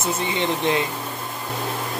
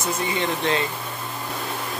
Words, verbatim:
Is he here today?